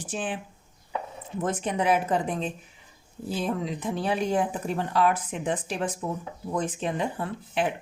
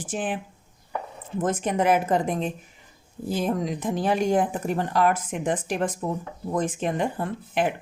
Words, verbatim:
मिर्चें हैं वो इसके अंदर ऐड कर देंगे। ये हमने धनिया लिया है तकरीबन आठ से दस टेबल स्पून, वो इसके अंदर हम ऐड